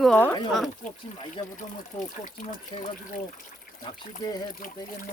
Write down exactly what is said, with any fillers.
아니 껍질 많이 잡아도 놓고 껍질만 캐가지고 낚시대 해도 되겠네.